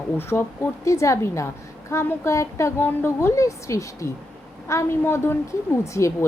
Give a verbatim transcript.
ওসব করতে যাবি না, খামোকা একটা গন্ডগোলের সৃষ্টি। আমি মদনকে বুঝিয়ে বললাম।